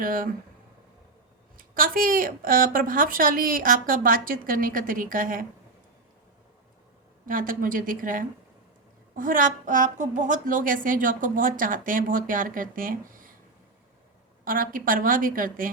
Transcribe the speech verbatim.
काफ़ी प्रभावशाली आपका बातचीत करने का तरीका है, जहाँ तक मुझे दिख रहा है। और आप आपको बहुत लोग ऐसे हैं जो आपको बहुत चाहते हैं, बहुत प्यार करते हैं और आपकी परवाह भी करते हैं।